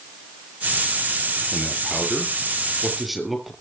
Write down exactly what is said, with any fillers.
And that powder, what does it look like?